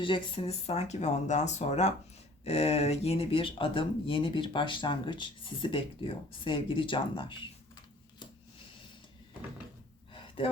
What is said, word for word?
göreceksiniz sanki ve ondan sonra e, yeni bir adım, yeni bir başlangıç sizi bekliyor sevgili canlar.